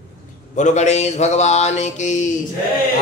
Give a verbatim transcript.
बोलो गणेश भगवान की जय।